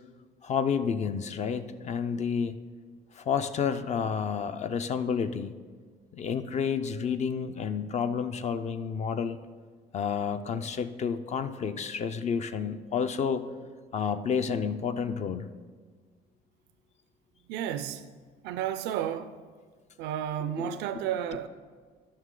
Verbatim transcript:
hobby begins, right? And the foster uh, resemblability, encourage reading and problem solving, model uh, constructive conflicts resolution, also uh, plays an important role. Yes, and also uh, most of the